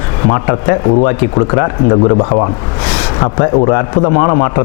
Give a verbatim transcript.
மாற்றத்தை உருவாக்கி கொடுக்குறார் இந்த குரு பகவான். அப்போ ஒரு அற்புதமான மாற்றத்தை